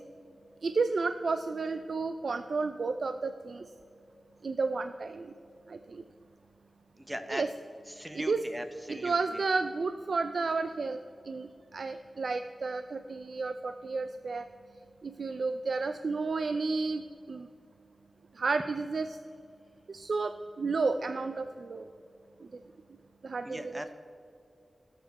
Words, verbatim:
it is not possible to control both of the things in the one time, I think. Yeah, Yes, it is. absolutely, It was absolutely. the good for the our health in I like the thirty or forty years back. If you look, there was no any mm, heart diseases, so low amount of low the the heart Yeah, diseases.